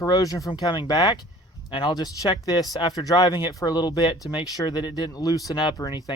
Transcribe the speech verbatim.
corrosion from coming back. And I'll just check this after driving it for a little bit to make sure that it didn't loosen up or anything.